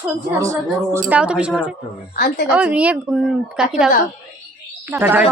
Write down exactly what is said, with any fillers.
দাও তো পিসমশাই, ও নিয়ে কাকি দাও তো।